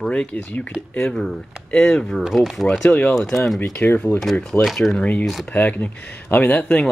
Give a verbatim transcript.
break as you could ever, ever hope for. I tell you all the time to be careful if you're a collector and reuse the packaging. I mean, that thing